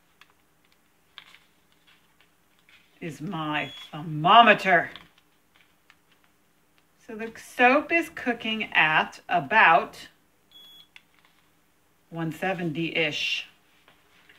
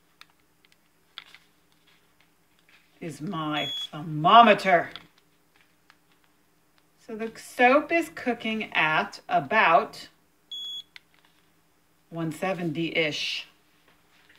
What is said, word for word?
is my thermometer. So the soap is cooking at about one seventy-ish.